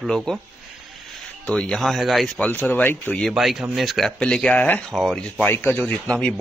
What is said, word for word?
लोगों को। तो यहाँ है गाइस पल्सर बाइक। तो ये बाइक हमने स्क्रैप पे लेके आया है और इस बाइक का जो जितना भी